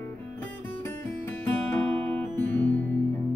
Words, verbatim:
(no speech)